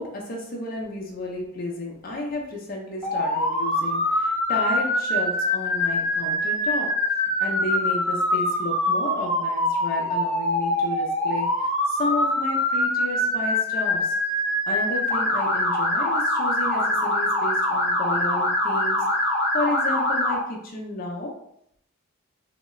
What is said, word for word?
accessible and visually pleasing. I have recently started using tiled shelves on my countertop, and they make the space look more organized while allowing me to display some of my prettier spice jars. Another thing I enjoy is choosing accessories based on color themes. For example, my kitchen now